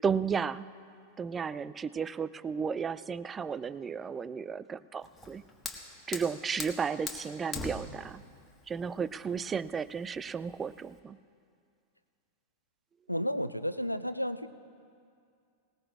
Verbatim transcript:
东亚东亚人直接说出我要先看我的女儿，我女儿更宝贵，这种直白的情感表达真的会出现在真实生活中吗？哦，那我觉得现在他这样